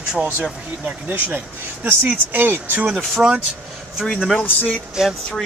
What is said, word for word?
Controls there for heat and air conditioning. This seats eight, two in the front, three in the middle seat, and three